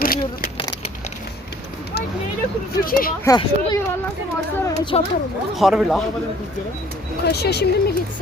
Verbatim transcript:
Duruyorum. Neyle kuruyorsun lan? Şurada yuvarlansam ağaçlar öyle çarpar oluyor. Harbi la. Kaşığa şimdi mi gitsin?